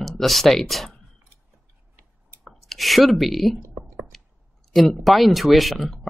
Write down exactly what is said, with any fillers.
the state should be, in by intuition,